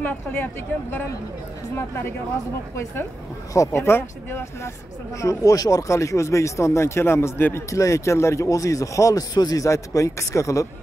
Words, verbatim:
xizmat qilyapti ekan, bular ham xizmatlariga rozi bo'lib qo'ysin. Xo'p, opa. Shu O'sh orqali O'zbekistondan kelamiz deb ikkilayotganlarga o'zingizni xolis so'zingizni aytib qo'ying qisqa qilib.